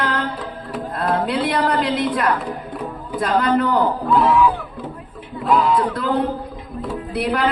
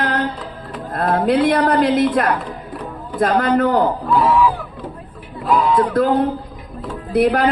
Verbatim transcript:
啊，免礼嘛，免礼长，咱们喏，这东，礼拜。